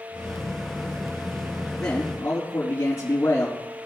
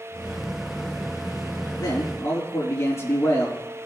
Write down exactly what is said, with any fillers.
Then all the court began to bewail.